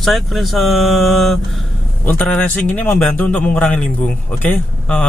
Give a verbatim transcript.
Cyclist uh, Ultra Racing ini membantu untuk mengurangi limbung. Oke, okay? uh,